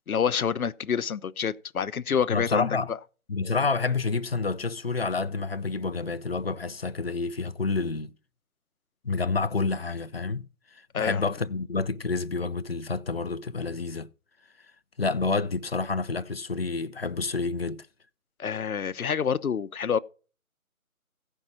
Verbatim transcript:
اللي هو الشاورما الكبيرة الساندوتشات، وبعد كده في أنا وجبات عندك بصراحة بقى. بصراحة ما باحبش أجيب سندوتشات سوري على قد ما أحب أجيب وجبات، الوجبة باحسها كده إيه فيها كل ال... مجمعة كل حاجة فاهم. بحب أيوه. أكتر من وجبات الكريسبي، وجبة الفتة برضو بتبقى لذيذة. لا بودي بصراحة أنا في الأكل السوري بحب السوريين جدا. آآ في حاجة برضه حلوة أوي